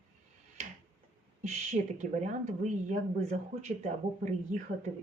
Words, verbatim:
І ще такий варіант, ви якби захочете або переїхати в